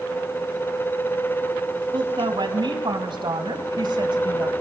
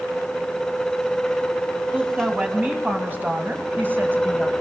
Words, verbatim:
"Wilt thou wed me, farmer's daughter?" he said to the young